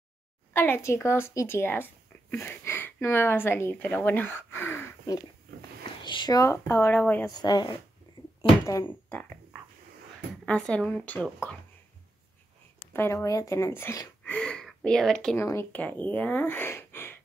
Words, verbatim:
Hola chicos y chicas. No me va a salir, pero bueno. Miren, yo ahora voy a hacer, intentar hacer un truco. Pero voy a tener celu. Voy a ver que no me caiga.